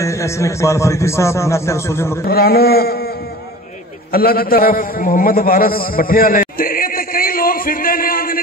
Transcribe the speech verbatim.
एहसन इकबाल फरीदी साहब नाते रसूल राना अल्लाह दी तरफ मोहम्मद वारिस भट्टे वाले ते कई लोग फिरदे ने